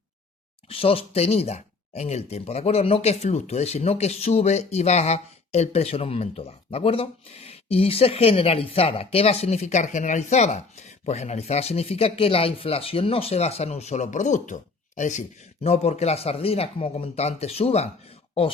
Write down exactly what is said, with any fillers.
sostenida en el tiempo, ¿de acuerdo? No que fluctúe, es decir, no que sube y baja el precio en un momento dado, ¿de acuerdo? Y dice generalizada. ¿Qué va a significar generalizada? Pues generalizada significa que la inflación no se basa en un solo producto. Es decir, no porque las sardinas, como comentaba antes, suban